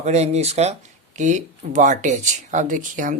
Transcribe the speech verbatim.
पकड़ेंगे इसका कि वाटेज। अब देखिए हम